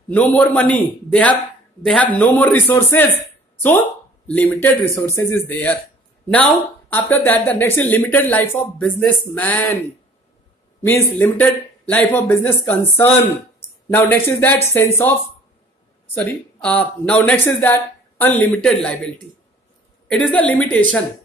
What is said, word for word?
no more money, they have, they have no more resources. So limited resources is there. Now after that, the next is limited life of businessman, means limited life of business concern. Now next is that sense of, sorry, uh, now next is that unlimited liability. It is the limitation.